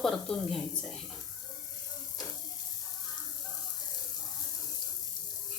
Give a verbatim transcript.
परतून घ्यायचं आहे.